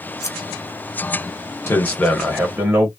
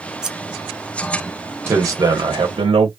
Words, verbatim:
Since then, I have done no